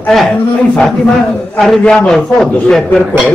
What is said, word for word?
Eh, infatti, ma arriviamo al fondo, se è per quello.